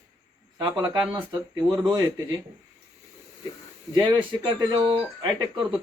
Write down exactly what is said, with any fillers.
सापाला कान नसतात, ते वर डोळे आहेत त्याचे. ज्यावेळेस शिकार त्याच्यावर अटॅक करतो